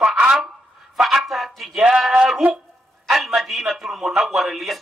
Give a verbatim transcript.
taam fa ata tijaaru almadinatu almunawwara li